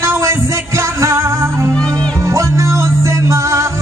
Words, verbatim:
Inawezekana wanaosema